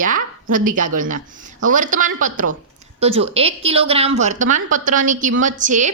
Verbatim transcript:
આ રદ્દી કાગળના. વર્તમાનપત્રો, તો જો એક કિલોગ્રામ વર્તમાનપત્રની કિંમત છે